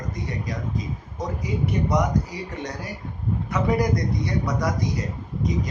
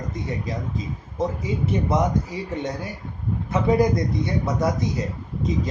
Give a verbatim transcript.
है ज्ञान की, और एक के बाद एक लहरें थपेड़े देती है, बताती है कि